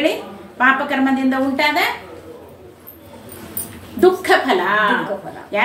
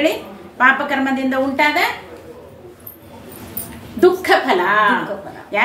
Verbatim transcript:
ಪಾಪಕರ್ಮದಿಂದ ಉಂಟಾದ ದುಃಖ ಫಲ.